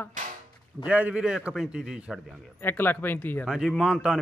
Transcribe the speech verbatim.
ਜਾਇਜ਼ ਵੀਰੇ ਇੱਕ ਪੈਂਤੀ ਦੀ ਛੱਡ ਦਿਆਂਗੇ। ਇੱਕ ਲੱਖ ਪੈਂਤੀ ਹਜ਼ਾਰ ਹਾਂਜੀ ਮਾਨਤਾ